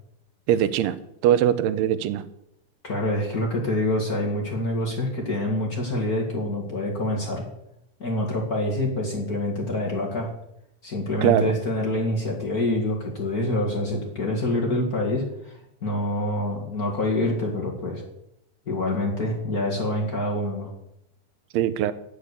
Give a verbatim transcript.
desde China. Todo eso lo traen desde China. Claro, es que lo que te digo, o sea, hay muchos negocios que tienen mucha salida y que uno puede comenzar en otro país y pues simplemente traerlo acá. Simplemente es Claro, tener la iniciativa y lo que tú dices, o sea, si tú quieres salir del país, no, no cohibirte, pero pues igualmente ya eso va en cada uno, ¿no? sí, claro.